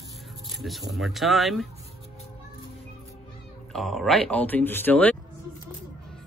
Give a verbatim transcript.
Do this one more time. All right, all teams are still in.